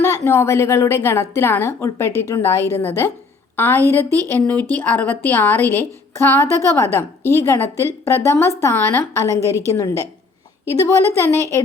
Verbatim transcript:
നോവലുകളുടെ ഗണത്തിലാണ് ഉൾപ്പെട്ടിട്ടുണ്ടായിരുന്നത്. ആയിരത്തി എണ്ണൂറ്റി അറുപത്തി ആറിലെ ഘാതകവധം ഈ ഗണത്തിൽ പ്രഥമ സ്ഥാനം അലങ്കരിക്കുന്നുണ്ട്. ഇതുപോലെ തന്നെ